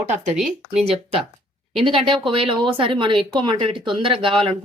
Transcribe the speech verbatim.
Out వస్తుంది, నేను చెప్తా. ఎందుకంటే ఒకవేళ ఓసారి మనం ఎక్కువ మంట పెట్టి తొందరగా కావాలనుకుంటే